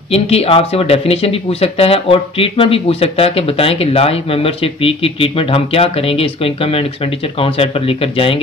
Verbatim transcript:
इनकी आपसे वो डेफिनेशन भी पूछ सकता है और ट्रीटमेंट भी पूछ सकता है कि बताएं कि लाइफ मेंबरशिप फी की ट्रीटमेंट हम क्या करेंगे, इसको income and expenditure account side पर लेकर जाएंगे।